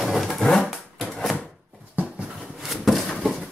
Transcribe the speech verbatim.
(no speech)